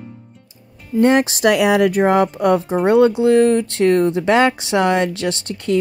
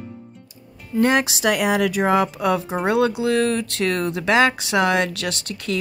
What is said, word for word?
Next, I add a drop of Gorilla Glue to the back side just to keep